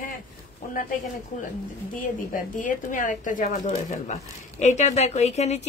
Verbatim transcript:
হ্যাঁ ওনাটা এখানে খুলে দিয়ে দিবা, দিয়ে তুমি আরেকটা জামা ধরে ফেলবা। এইটা দেখো এখানে